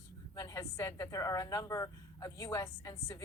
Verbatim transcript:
has said that there are a number of U S and civilian